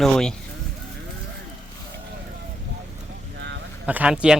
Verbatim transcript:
โดยมะขามเจียง